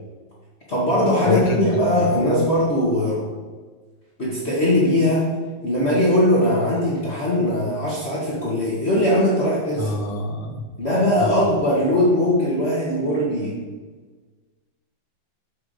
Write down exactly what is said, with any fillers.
طب برضه حاجة تانية بقى الناس برضه بتستقل بيها. لما اجي اقول له انا عندي امتحان عشر ساعات في الكلية، يقول لي يا عم انت رايح تنزل. اه ده بقى اكبر لود ممكن الواحد يمر بيه.